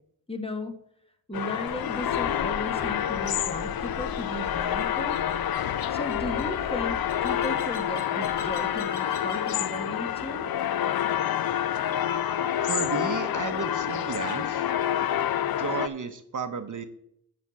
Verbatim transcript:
You know, learning doesn't always have to be practical to be valuable. So, do you think people forget that joy can be part of learning too? For me, I would say yes. Joy is probably